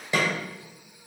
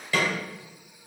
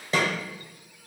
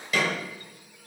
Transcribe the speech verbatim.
(no speech)